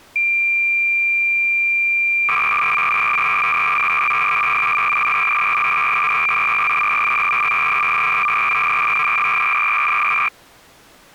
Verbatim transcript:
(no speech)